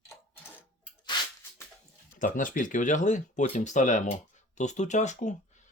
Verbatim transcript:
Так, на шпильки одягли, потім вставляємо товсту чашку